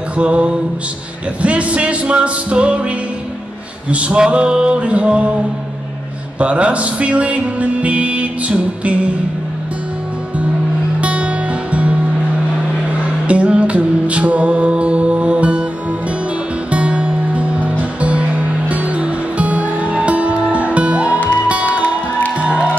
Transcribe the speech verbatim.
Close. Yeah, this is my story. You swallowed it whole, but us feeling the need to be in control.